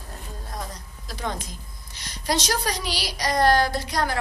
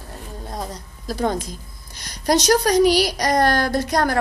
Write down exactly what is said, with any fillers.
هذا البرونزي. فنشوف هني بالكاميرا